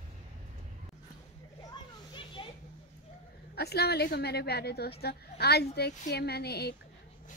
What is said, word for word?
अस्सलाम वालेकुम मेरे प्यारे दोस्तों। आज देखिए मैंने एक